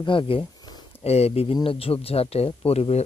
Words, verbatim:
বিভাগে বিভিন্ন ঝোপঝাটে